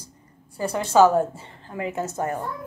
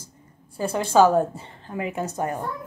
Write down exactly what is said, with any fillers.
Caesar salad, American style.